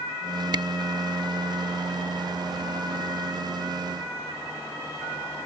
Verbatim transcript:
(no speech)